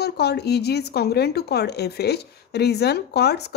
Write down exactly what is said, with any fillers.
chord E G is congruent to chord F H. Reason: chords